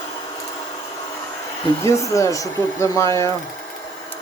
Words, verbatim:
Єдине, що тут немає